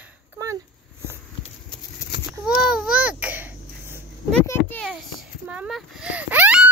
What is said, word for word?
Come on. Whoa, look. Look at this, Mama. Ah!